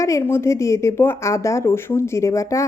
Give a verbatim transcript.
আর এর মধ্যে দিয়ে দেব আদা, রসুন, জিরে বাটা